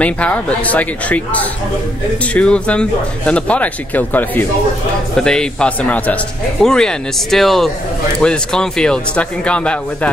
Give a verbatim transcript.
main power, but Psychic shrieked two of them. Then the pod actually killed quite a few, but they passed the morale test. Urien is still with his clone field, stuck in combat with that.